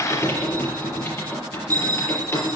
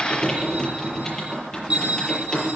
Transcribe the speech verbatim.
(no speech)